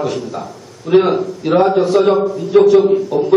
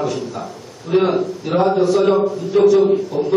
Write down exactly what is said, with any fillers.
것입니다. 우리는 이러한 역사적, 민족적